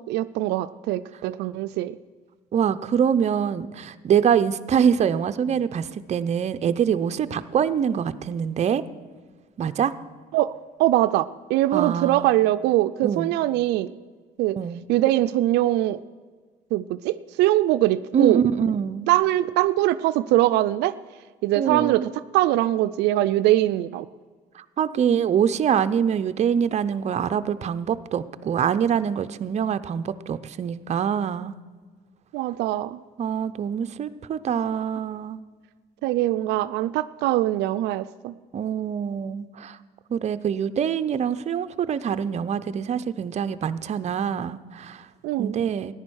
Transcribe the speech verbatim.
였던 것 같아, 그때 당시에. 와, 그러면 내가 인스타에서 영화 소개를 봤을 때는 애들이 옷을 바꿔 입는 것 같았는데, 맞아? 어, 어, 맞아. 일부러 아, 들어가려고 그 응, 소년이 그 응, 유대인 전용 그 뭐지? 수영복을 응, 응, 입고 응. 땅을, 땅굴을 파서 들어가는데 이제 사람들은 다 응. 착각을 한 거지. 얘가 유대인이라고. 하긴 옷이 아니면 유대인이라는 걸 알아볼 방법도 없고 아니라는 걸 증명할 방법도 없으니까 맞아. 아 너무 슬프다. 되게 뭔가 안타까운 영화였어. 어 그래 그 유대인이랑 수용소를 다룬 영화들이 사실 굉장히 많잖아. 응. 근데